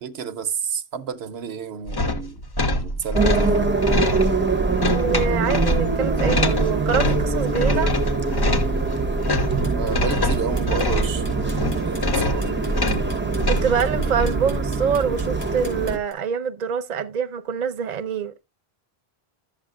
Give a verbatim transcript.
ليه كده بس حابة تعملي ايه ونتسلى كده؟ آه، عادي نتكلم في اي موضوع. قرأت قصص جديدة. آه، بقالي كتير أوي مبقراش. محتاج أقرا. كنت بقلب في ألبوم الصور وشفت ال- أيام الدراسة قد ايه احنا مكناش زهقانين.